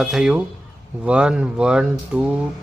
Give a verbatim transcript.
થયું one one two